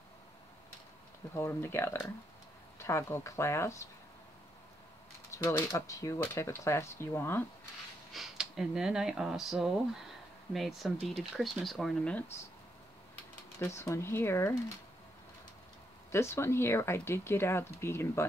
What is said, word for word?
to hold them together. Toggle clasp. It's really up to you what type of clasp you want. And then I also made some beaded Christmas ornaments. This one here. This one here I did get out of the bead and